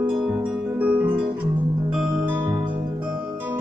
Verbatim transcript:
(no speech)